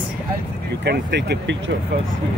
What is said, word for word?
You can take a picture first here.